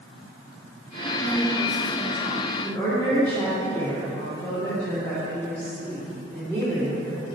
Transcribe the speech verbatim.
The ordinary chat began, although they turned out to be asleep, and kneeling